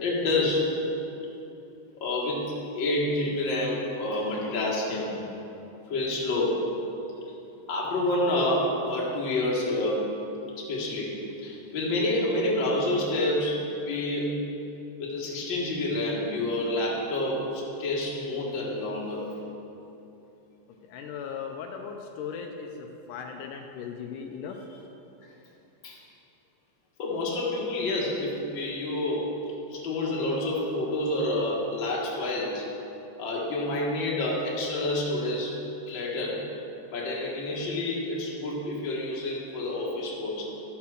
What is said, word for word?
It does. Uh, with eight G B RAM, uh, multitasking feels slow. After one uh, or two years, uh, especially with many many browser tabs, we with the sixteen G B RAM, your laptop stays smooth and longer. Okay. And uh, what about storage? Is five hundred twelve G B enough? For most of people, yes. If we- you stores lots of photos or uh, large files, uh, you might need uh, external storage later. But uh, initially, it's good if you're using for the office works.